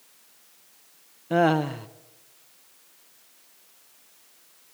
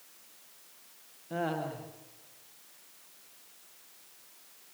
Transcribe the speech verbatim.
Ah.